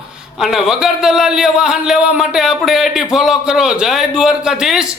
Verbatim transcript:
અને વગર દલાલીએ વાહન લેવા માટે આપણી આઈડી ફોલો કરો. જય દ્વારકાધીશ.